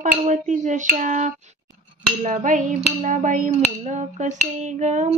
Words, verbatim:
पार्वती जशा. बुलाबाई बुलाबाई मुलं कसे ग